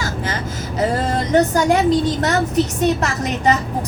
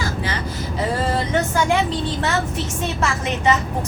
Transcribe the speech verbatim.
Le salaire minimum fixé par l'État pour